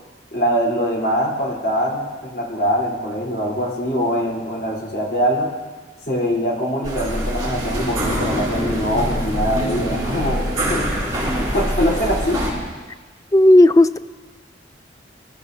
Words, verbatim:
La, lo demás, cuando estaba pues, natural, en el colegio o algo así, o en, o en la sociedad de algo, se veía como literalmente no nos hacían como que no la calle no, ni nada de eso. Como, ¿por qué lo hacen así? Y justo